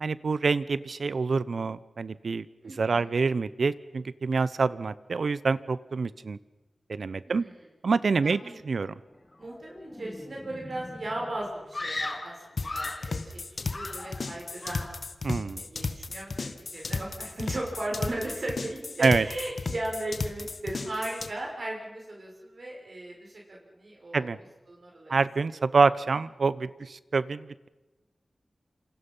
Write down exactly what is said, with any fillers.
Hani, bu renge bir şey olur mu, hani, bir Hı hı. zarar verir mi diye. Çünkü kimyasal bir madde. O yüzden korktuğum için denemedim Hımm. ama denemeyi Yani, düşünüyorum. muhtemelen içerisinde, böyle, biraz yağ bazlı bir şey var aslında, eee, çekici, böyle, kaydıran, Hımm. eee, diye düşünüyorum. Tabii fikrine bakarsın. Çok pardon, öyle söyleyince Evet. bir anda eklemek istedim. Harika, her gün duş alıyorsun ve, eee, duşakabini, o Tabii. musluğun oralarını Her gün sabah ısıtıyorsun. akşam o bir duşakabin bir